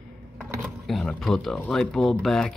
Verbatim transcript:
Gonna put the light bulb back